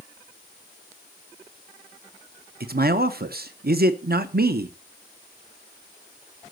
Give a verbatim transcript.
It's my office. Is it not me?